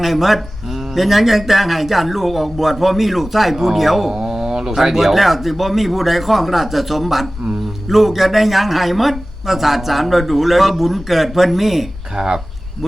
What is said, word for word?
ให้หมดเป็นหยังยังแต่งให้ญาติลูกออกบวชเพราะมีลูกชายผู้เดียวอ๋อลูกชายเดียวแล้วสิบ่มีผู้ใดครองราชสมบัติลูกจะได้หยังให้หมดประสาทสามเราดูเลยว่าบุญเกิดเพิ่นมีครับ